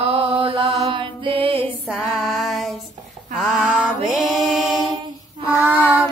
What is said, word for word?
All of this size. Ave, Ave.